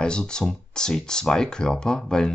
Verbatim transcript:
also zum C zwei Körper, weil